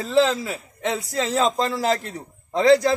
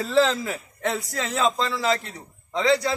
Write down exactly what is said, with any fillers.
છેલ્લે એમને એલસી અહીંયા આપવાનું ના કીધું. હવે